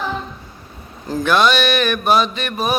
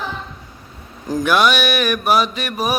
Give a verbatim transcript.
গায়ে বাঁধব